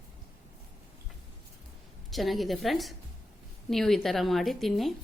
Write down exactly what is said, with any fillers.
ಚೆನ್ನಾಗಿದೆ ಫ್ರೆಂಡ್ಸ್, ನೀವು ಈ ಥರ ಮಾಡಿ ತಿನ್ನಿ.